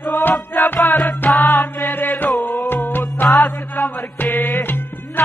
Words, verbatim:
रोब जबर था मेरे रो सास कमर के